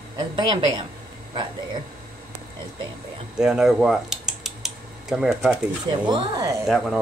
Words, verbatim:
That's Bam Bam right there. That's Bam Bam. They'll know what. Come here, puppy. He said, what? That one